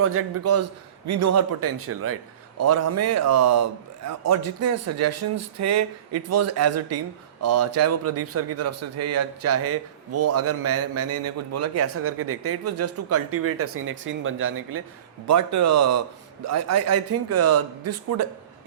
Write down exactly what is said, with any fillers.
project because we know her potential, right? और हमें और जितने suggestions थे it was as a team, चाहे वो प्रदीप सर की तरफ से थे या चाहे वो अगर मैं मैंने इन्हें कुछ बोला कि ऐसा करके देखते हैं, it was just to cultivate a scene, एक scene बन जाने के लिए. But uh, I I I think uh, this could